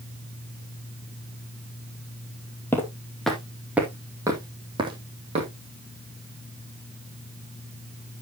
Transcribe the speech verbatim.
(no speech)